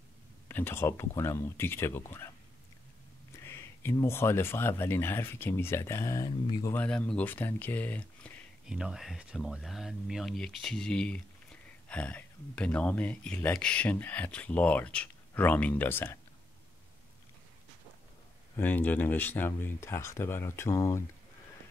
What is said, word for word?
انتخاب بکنم و دیکته بکنم. این مخالفا اولین حرفی که میزدن میگفتن میگفتن که اینا احتمالاً میان یک چیزی به نام election at large را میندازن. و اینجا نوشتم روی این تخته براتون